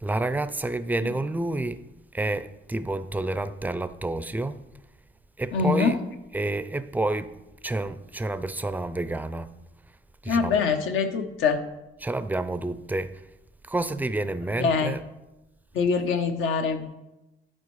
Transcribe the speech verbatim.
La ragazza che viene con lui è tipo intollerante al lattosio e Mhm. poi, e, e poi c'è un- c'è una persona vegana, Va diciamo. bene, ce le hai tutte. Ce l'abbiamo tutte. Cosa ti viene in mente? Eh, devi organizzare.